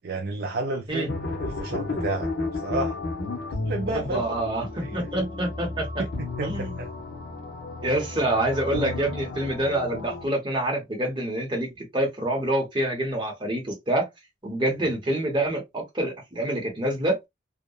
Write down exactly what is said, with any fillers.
يعني اللي حل الفيلم الفشار بتاعك بصراحة. اتكلم بقى فاهم. يس عايز اقول لك يا ابني الفيلم ده انا رجعته لك وانا عارف بجد ان انت ليك الطيب في الرعب اللي هو فيها جن وعفاريت وبتاع. وبجد الفيلم ده من اكتر الافلام اللي كانت نازله